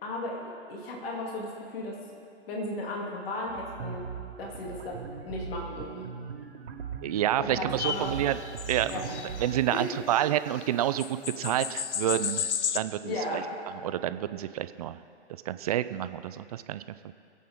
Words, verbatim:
Aber ich habe einfach so das Gefühl, dass, wenn sie 'ne andere Wahl hätten, dass sie das dann nicht machen würden. Ja, vielleicht kann man so formulieren, ja, wenn sie 'ne andere Wahl hätten und genauso gut bezahlt würden, dann würden sie es Ja. vielleicht nicht machen oder dann würden sie vielleicht nur das ganz selten machen oder so. Das kann ich mir vorstellen.